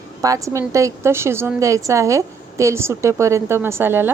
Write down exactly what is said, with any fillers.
पाच मिनटं एक तर शिजून द्यायचं आहे तेल सुटेपर्यंत मसाल्याला।